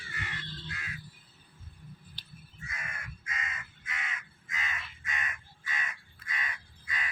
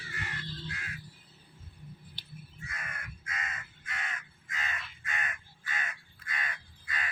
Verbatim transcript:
(no speech)